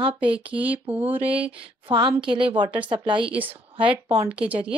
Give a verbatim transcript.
यहाँ पे कि पूरे फार्म के लिए वाटर सप्लाई इस हेड पॉन्ड के जरिए